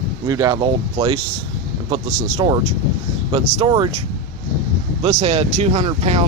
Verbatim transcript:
moved out of the old place and put this in storage. But in storage, this had two hundred pounds